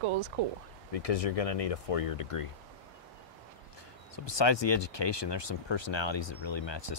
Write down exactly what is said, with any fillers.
school is cool. Because you're going to need a four-year degree. So besides the education, there's some personalities that really match this